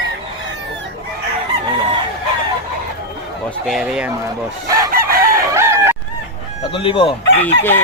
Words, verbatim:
Boss Perry yan mga boss. tatlong libo. three K.